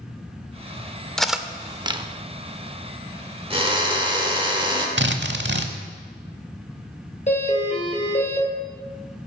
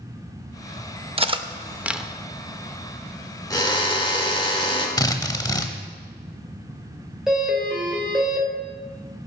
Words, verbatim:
(no speech)